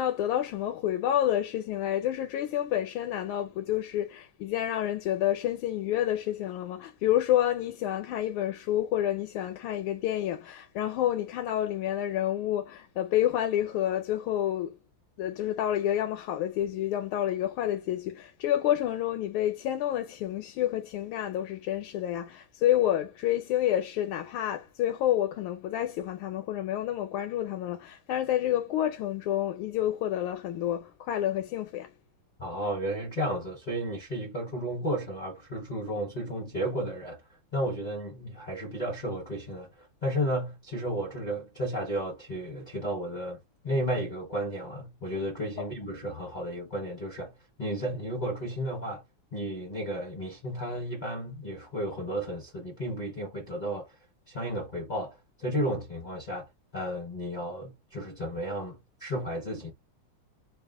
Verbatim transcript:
要得到什么回报的事情嘞？就是追星本身难道不就是一件让人觉得身心愉悦的事情了吗？比如说你喜欢看一本书，或者你喜欢看一个电影，然后你看到里面的人物的悲欢离合，最后呃就是到了一个要么好的结局，要么到了一个坏的结局，这个过程中你被牵动的情绪和情感都是真实的呀。所以我追星也是，哪怕最后我可能不再喜欢他们，或者没有那么关注他们了，但是在这个过程中依旧获得了很多快乐和幸福呀。哦，原来是这样子，所以你是一个注重过程而不是注重最终结果的人，那我觉得你还是比较适合追星的。但是呢，其实我这里这下就要提提到我的另外一个观点了。我觉得追星并不是很好的一个观点，就是你在你如果追星的话，你那个明星他一般也会有很多的粉丝，你并不一定会得到相应的回报。在这种情况下，呃，你要就是怎么样释怀自己。